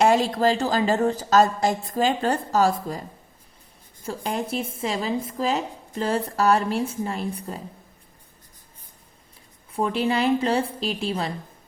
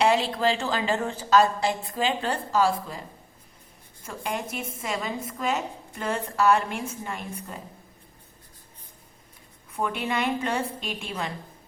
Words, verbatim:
L equal to under root h square plus r square. So h is seven square plus r means nine square. forty-nine plus eighty-one.